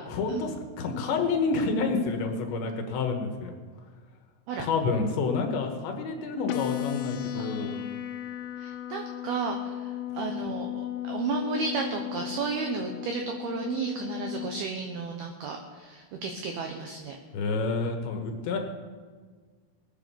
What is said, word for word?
フォント管理人がいないんですよ。でもそこなんか多分ですよ。多分そうなんか寂れてるのかわかんないけど、なんかあのお守りだとかそういうの売ってるところに必ず御朱印のなんか受付がありますね。ええー、多分売ってない。